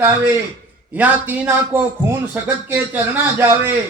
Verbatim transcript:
आवे, या तीना को खून सखत के चरना जावे।